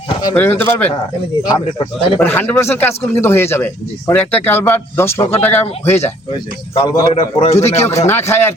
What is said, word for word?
করে ফেলতে পারবেন হান্ড্রেড পার্সেন্ট হান্ড্রেড পার্সেন্ট কাজ করলে কিন্তু হয়ে যাবে। মানে একটা কালভার্ট দশ লক্ষ টাকা হয়ে যায় যদি কেউ না খায়।